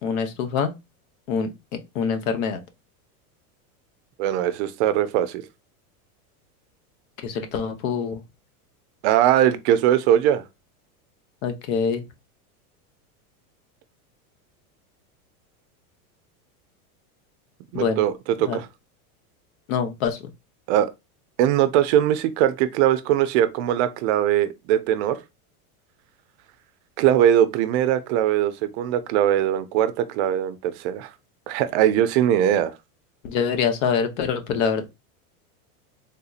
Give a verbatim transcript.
una estufa, un, eh, una enfermedad. Bueno, eso está re fácil. ¿Qué es el tofu? Ah, el queso de soya. Ok, Me bueno, to- te toca. ah, no, paso. Ah, en notación musical, ¿qué clave es conocida como la clave de tenor? Clave do primera, clave do segunda, clave do en cuarta, clave do en tercera. Ay, yo sin idea. Yo debería saber, pero pues la verdad,